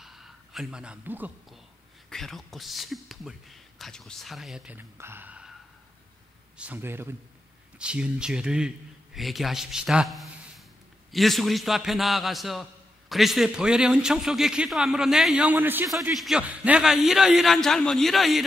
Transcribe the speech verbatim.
얼마나 무겁고 괴롭고 슬픔을 가지고 살아야 되는가. 성도 여러분, 지은 죄를 회개하십시다. 예수 그리스도 앞에 나아가서 그리스도의 보혈의 은총 속에 기도함으로 내 영혼을 씻어주십시오. 내가 이러이러한 잘못, 이러이러한